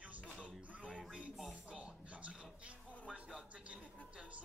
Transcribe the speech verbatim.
used to the glory of God. So even when you are taking it, you tell